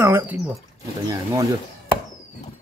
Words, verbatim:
nào em thịt luộc cả nhà ngon chưa.